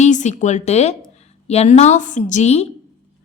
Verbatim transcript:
is equal to n of g